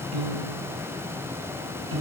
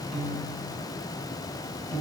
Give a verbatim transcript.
(no speech)